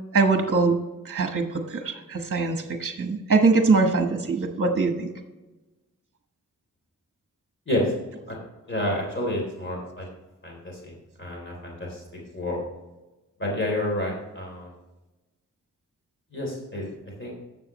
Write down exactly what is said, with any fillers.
I would call Harry Potter as science fiction. I think it's more fantasy, but what do you think?